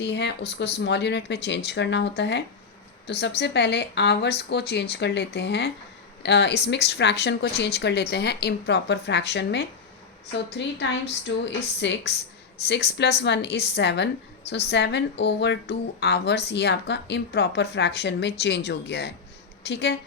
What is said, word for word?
है उसको small unit में चेंज करना होता है। तो सबसे पहले आवर्स को चेंज कर लेते हैं, इस मिक्स्ड फ्रैक्शन को चेंज कर लेते हैं इम्प्रॉपर फ्रैक्शन में। So three times two is six, six plus one is seven, so seven over two hours ये आपका इम्प्रॉपर फ्रैक्शन में चेंज हो गया है। ठीक है,